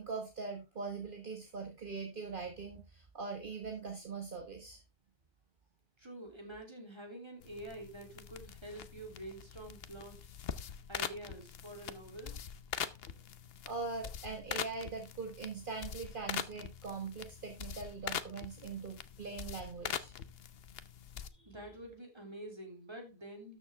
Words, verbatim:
of the possibilities for creative writing or even customer service. True, imagine having an A I that could help you brainstorm plot ideas for a novel. Or an A I that could instantly translate complex technical documents into plain language. That would be amazing. But then